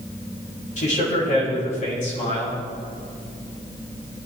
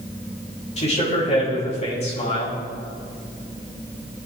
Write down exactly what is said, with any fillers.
She shook her head with a faint smile.